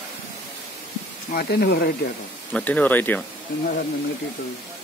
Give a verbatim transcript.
മറ്റേന് variety ആട്ടോ. മറ്റേന് വെറൈറ്റിയാണ്.